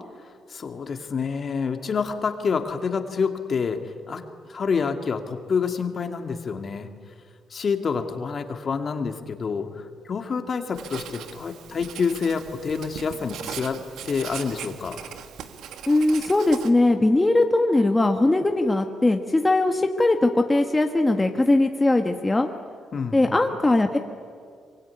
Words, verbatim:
そうですね。うちの畑は風が強くて、あ春や秋は突風が心配なんですよね。シートが飛ばないか不安なんですけど、強風対策として耐耐久性や固定のしやすさに違ってあるんでしょうか？うん、そうですね。ビニールトンネルは骨組みがあって資材をしっかりと固定しやすいので風に強いですよ。で、アうんうん。ンカーやペ